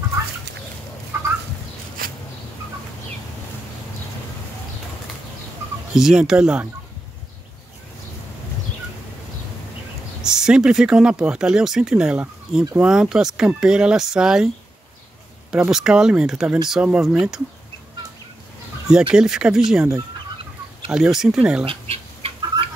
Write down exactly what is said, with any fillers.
Vizinha até lá. Sempre ficam na porta. Ali é o sentinela. Enquanto as campeiras elas saem para buscar o alimento. Tá vendo só o movimento? E aquele fica vigiando aí. Ali é o sentinela.